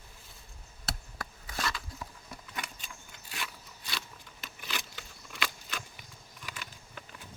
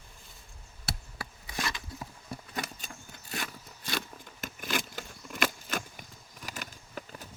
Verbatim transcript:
(no speech)